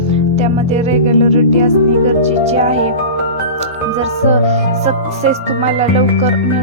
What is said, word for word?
त्यामध्ये रेग्युलरिटी असणे गरजेचे आहे. जर स सक्सेस तुम्हाला लवकर